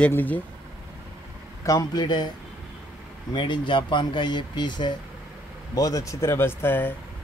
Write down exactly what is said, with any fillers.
देख लीजिए कंप्लीट है, मेड इन जापान का ये पीस है, बहुत अच्छी तरह बजता है।